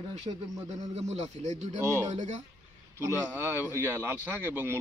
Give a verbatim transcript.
মদন মুলা ছিল এই দুইটা মিলে হইলো গা তুলা ইয়া লাল শাক এবং